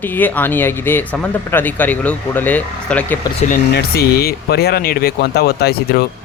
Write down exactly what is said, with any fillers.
ಗೆ ಹಾನಿಯಾಗಿದೆ. ಸಂಬಂಧಪಟ್ಟ ಅಧಿಕಾರಿಗಳು ಕೂಡಲೇ ಸ್ಥಳಕ್ಕೆ ಪರಿಶೀಲನೆ ನಡೆಸಿ ಪರಿಹಾರ ನೀಡಬೇಕು ಅಂತ ಒತ್ತಾಯಿಸಿದರು.